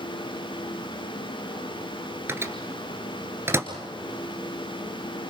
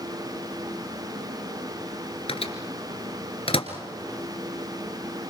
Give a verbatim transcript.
(no speech)